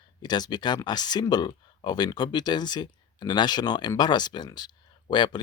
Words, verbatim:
It has become a symbol of incompetency and national embarrassment, where